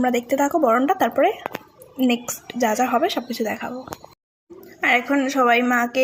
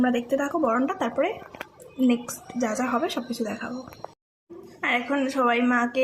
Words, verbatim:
তোমরা দেখতে থাকো বরণটা, তারপরে নেক্সট যা যা হবে সব কিছু দেখাবো। আর এখন সবাই মাকে